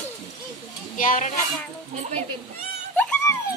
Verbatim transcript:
ఎవరన్నా